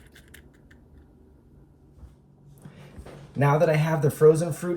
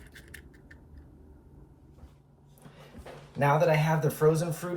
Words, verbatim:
Now that I have the frozen fruit